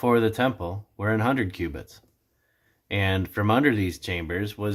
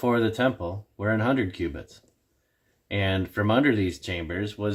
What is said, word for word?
for the temple were an hundred cubits, and from under these chambers was